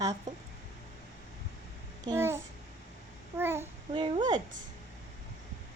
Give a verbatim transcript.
Apple? Can you where? Where? Where what?